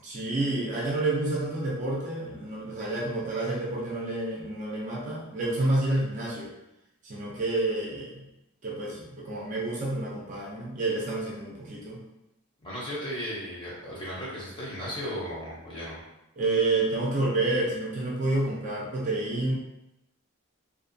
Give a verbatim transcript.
Sí, a ella no le gusta tanto el deporte, no, o sea, a ella como tal hacer deporte no le, no le mata, le gusta más ir al gimnasio, sino que, que pues como me gusta, pues me acompaña y ahí le estamos haciendo un poquito. Bueno, sí, y, y al final regresaste al gimnasio o, o ya no. Eh, tengo que volver, sino que no he podido comprar proteína